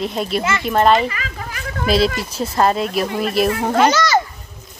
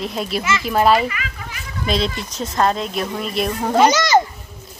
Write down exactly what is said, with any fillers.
है गेहूं की मड़ाई। मेरे पीछे सारे गेहूं ही गेहूं हैं।